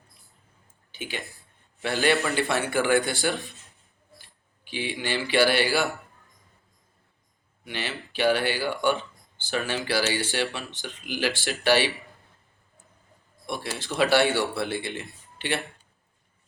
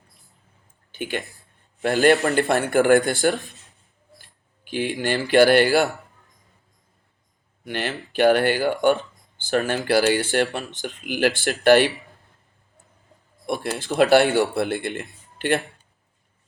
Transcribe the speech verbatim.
ठीक है, पहले अपन डिफाइन कर रहे थे सिर्फ कि नेम क्या रहेगा, नेम क्या रहेगा और सरनेम क्या रहेगा। जैसे अपन सिर्फ लेट्स से टाइप, ओके इसको हटा ही दो पहले के लिए, ठीक है।